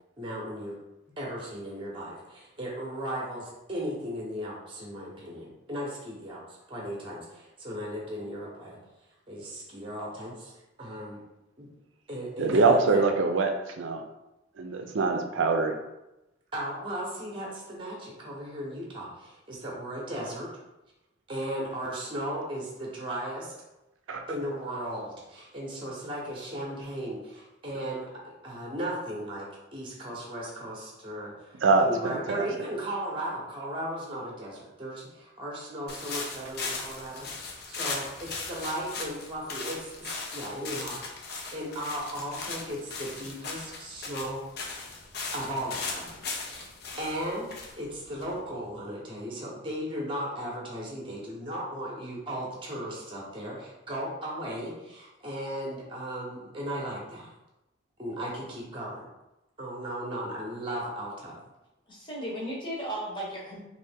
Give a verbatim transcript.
mountain you've ever seen in your life. It rivals anything in the Alps, in my opinion. And I've skied the Alps plenty of times. So when I lived in Europe, I, I ski there all the time. Um, and, and the Alps are like a wet snow, and it's not as powdery. Uh, well, see, that's the magic over here in Utah, is that we're a desert, and our snow is the driest in the world. And so it's like a champagne, and uh, nothing like East Coast, West Coast, or oh, anywhere, or even Colorado. Colorado's not a desert. There's our snow so much better than Colorado. So it's the light and fluffy. It's, yeah, anyhow. And I also think it's the deepest snow of all. And it's the local one, I tell you. So they are not advertising. They do not want you, all the tourists up there, go away. And um, and I like that. And I can keep going. Oh, no, no, I love Alta. Cindy, when you did all, like, your